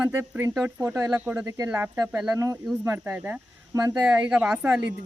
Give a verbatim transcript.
ಮತ್ತು printout photo ಎಲ್ಲ ಕೊಡೋದಕ್ಕೆ ಲ್ಯಾಪ್ಟಾಪ್ ಎಲ್ಲನೂ ಯೂಸ್ ಮಾಡ್ತಾ ಇದೆ. ಮತ್ತು ಈಗ ವಾಸ ಅಲ್ಲಿದ್ವಿ